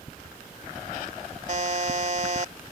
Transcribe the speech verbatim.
(no speech)